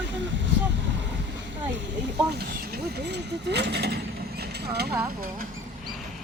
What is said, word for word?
Ay, ay, ay, ay, ito, ito. Ah, bago.